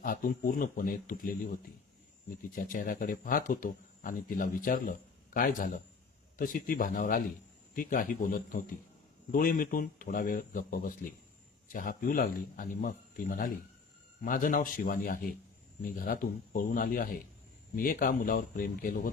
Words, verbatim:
आतून पूर्णपणे तुटलेली होती. मी तिच्या चेहऱ्याकडे पाहत होतो आणि तिला विचारलं, काय झालं? तशी ती भानावर आली. ती काही बोलत नव्हती. डोळे मिटून थोडा वेळ गप्प बसली. चहा पिऊ लागली आणि मग ती म्हणाली, माझं नाव शिवानी आहे. मी घरातून पळून आली आहे. मी एका मुलावर प्रेम केलं होतं.